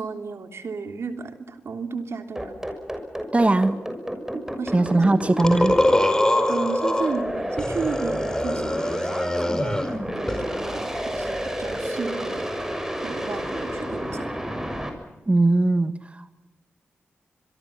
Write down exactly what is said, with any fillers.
说你有去日本打工度假，对吗？对呀、啊，你有什么好奇的吗？嗯，就是你是去日本做什么是嗯，